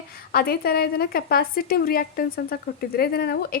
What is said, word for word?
ಅದೇ ಥರ ಇದನ್ನು ಕೆಪಾಸಿಟಿವ್ ರಿಯಾಕ್ಟೆನ್ಸ್ ಅಂತ ಕೊಟ್ಟಿದ್ರೆ ಇದನ್ನು ನಾವು